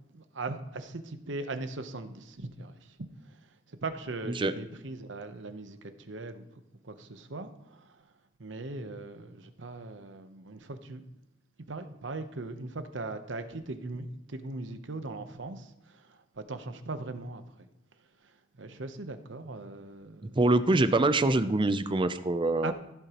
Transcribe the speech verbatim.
assez typé années soixante-dix, je dirais. C'est pas que je, okay. je méprise la, la musique actuelle ou, ou quoi que ce soit, mais euh, j'ai pas. Euh, une fois que tu, il paraît, pareil qu'une fois que tu as, as acquis tes, tes goûts musicaux dans l'enfance, bah, tu n'en changes pas vraiment après. Euh, je suis assez d'accord. Euh... Pour le coup, j'ai pas mal changé de goûts musicaux, moi, je trouve. Euh... Ah.